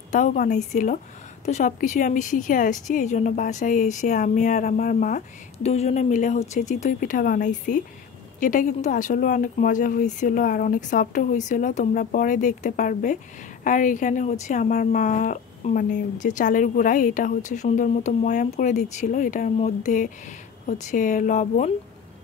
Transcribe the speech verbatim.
ভর্তাও বানাইছিল। তো সব কিছুই আমি শিখে আসছি, এই জন্য বাসায় এসে আমি আর আমার মা দুজনে মিলে হচ্ছে চিতই পিঠা বানাইছি। এটা কিন্তু আসলে অনেক মজা হয়েছিল আর অনেক সফটও হয়েছিল, তোমরা পরে দেখতে পারবে। আর এখানে হচ্ছে আমার মা মানে যে চালের গুঁড়া এটা হচ্ছে সুন্দর মতো ময়াম করে দিচ্ছিল। এটার মধ্যে হচ্ছে লবণ,